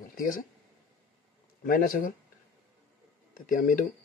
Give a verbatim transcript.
ঠিক আছে মাইনাস হৈ গ'ল তেতিয়া আমি এইটো